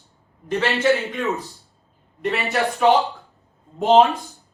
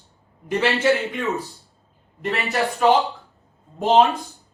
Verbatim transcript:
Debenture includes debenture stock, bonds,